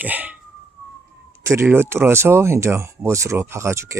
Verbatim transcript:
이렇게 드릴로 뚫어서 이제 못으로 박아줄게요.